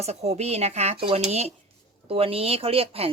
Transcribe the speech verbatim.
สโคบี้นะคะตัวนี้ตัวนี้เขาเรียกแผ่น